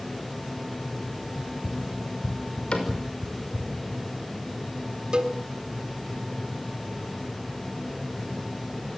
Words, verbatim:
(no speech)